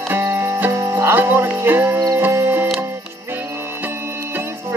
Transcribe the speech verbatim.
I'm gonna catch